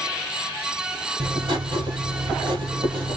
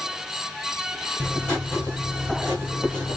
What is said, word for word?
(no speech)